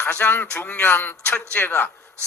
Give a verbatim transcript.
가장 중요한 첫째가